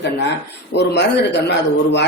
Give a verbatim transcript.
ஒரு மருந்து எடுக்கணும்னா அது ஒரு வாரம்